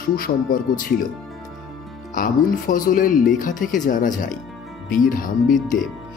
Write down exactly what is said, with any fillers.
সুসম্পর্ক ছিল। আবুল ফজলের লেখা থেকে জানা যায় বীর হাম্বির দেব